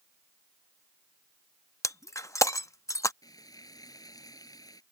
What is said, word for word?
(no speech)